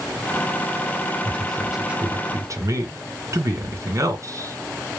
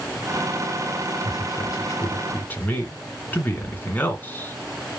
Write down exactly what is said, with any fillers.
I think that it wouldn't be to me to be anything else.